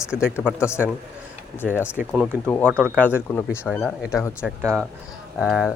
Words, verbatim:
আজকে দেখতে পারতেছেন যে আজকে কোনো কিন্তু অটোর কাজের কোনো বিষয় না, এটা হচ্ছে একটা